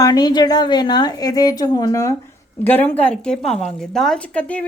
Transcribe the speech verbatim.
ਪਾਣੀ ਜਿਹੜਾ ਵੇ ਨਾ ਇਹਦੇ 'ਚ ਹੁਣ ਗਰਮ ਕਰਕੇ ਪਾਵਾਂਗੇ। ਦਾਲ 'ਚ ਕਦੇ ਵੀ